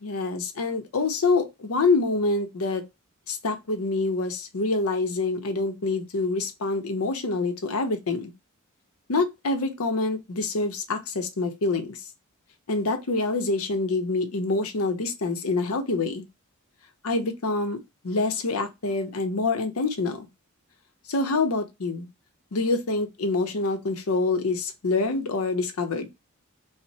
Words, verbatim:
Yes, and also one moment that stuck with me was realizing I don't need to respond emotionally to everything. Not every comment deserves access to my feelings. And that realization gave me emotional distance in a healthy way. I become less reactive and more intentional. So, how about you? Do you think emotional control is learned or discovered?